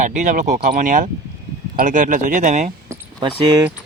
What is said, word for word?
કાઢી જ આપણે ખોખામાં નહીં હાલ હળગે એટલે જોજો તમે. પછી